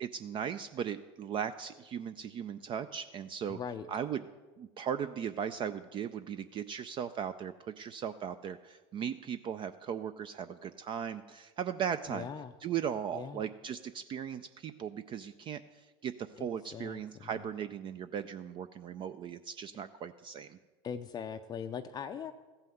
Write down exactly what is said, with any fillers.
It's nice, but it lacks human to human touch, and so Right. I would part of the advice I would give would be to get yourself out there, put yourself out there, meet people, have coworkers, have a good time, have a bad time, Yeah. do it all, Yeah. like, just experience people because you can't get the full experience Exactly. hibernating in your bedroom working remotely, it's just not quite the same. Exactly, like, I